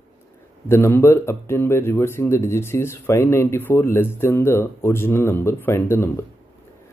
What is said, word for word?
The number obtained by reversing the digits is five ninety-four less than the original number. Find the number.